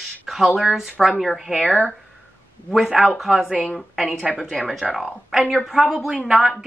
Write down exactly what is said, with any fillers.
colors from your hair without causing any type of damage at all. And you're probably not